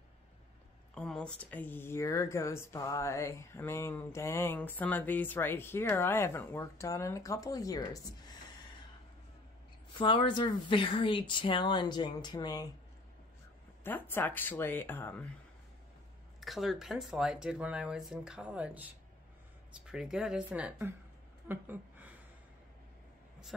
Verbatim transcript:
almost a year goes by. I mean, dang, some of these right here I haven't worked on in a couple of years. Flowers are very challenging to me. That's actually um, colored pencil I did when I was in college. It's pretty good, isn't it?